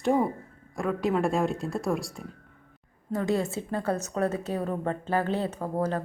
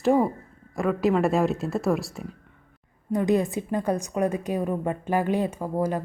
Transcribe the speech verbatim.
ಅಷ್ಟು ರೊಟ್ಟಿ ಮಾಡೋದು ಯಾವ ರೀತಿ ಅಂತ ತೋರಿಸ್ತೀನಿ ನೋಡಿ. ಹಸಿಟ್ಟನ್ನ ಕಲಿಸ್ಕೊಳ್ಳೋದಕ್ಕೆ ಇವರು ಬಟ್ಲಾಗಲಿ ಅಥವಾ ಬೋಲಾಗಲಿ